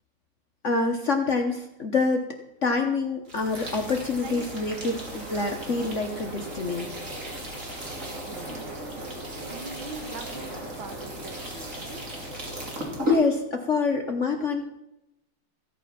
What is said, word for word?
Uh, sometimes the timing or opportunities make it la- feel like a destiny. Any luck part of it? Yes, for my point